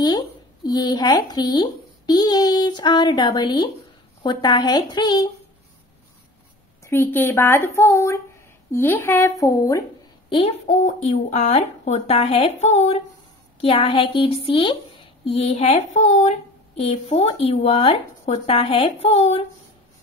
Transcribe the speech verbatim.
ये ये है three, T H R double E होता है थ्री। थ्री के बाद फोर, ये है four, F O you are होता है फोर। क्या है किड्स ये ये है four, F O you are होता है फोर।